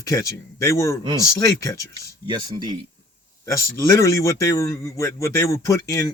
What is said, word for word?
catching. They were mm. slave catchers. Yes, indeed. That's literally what they were what they were put in